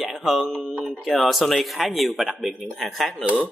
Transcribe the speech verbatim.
giản hơn Sony khá nhiều và đặc biệt những hàng khác nữa.